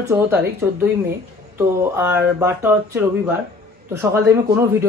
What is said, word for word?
চৌদ্দ তারিখ চোদ্দই মে, তো আর বারটা হচ্ছে রবিবার। তো সকাল থেকে আমি কোনো ভিডিও